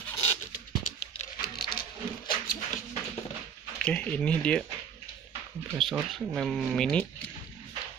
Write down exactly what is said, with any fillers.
Oke, ini dia kompresor mini